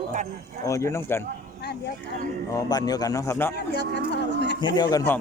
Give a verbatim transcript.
กันอ๋ออยู่น้ำกันบ้านเดียวกันอ๋อบ้านเดียวกันเนาะครับเนาะเดียวกันพร้อมเดียวกันพร้อม